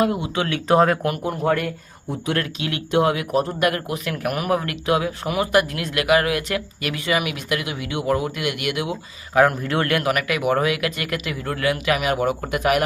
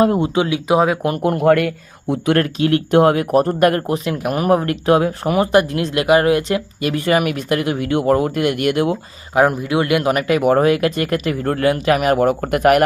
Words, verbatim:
হবে উত্তর লিখতে হবে, কোন কোন ঘরে উত্তরের কি লিখতে হবে, কত দাগের কোশ্চেন কেমনভাবে লিখতে হবে, সমস্ত জিনিস লেখা রয়েছে। এ বিষয়ে আমি বিস্তারিত ভিডিও পরবর্তীতে দিয়ে দেবো, কারণ ভিডিওর লেন্থ অনেকটাই বড় হয়ে গেছে। এক্ষেত্রে ভিডিওর লেন্থে আমি আর বড় করতে চাইলাম।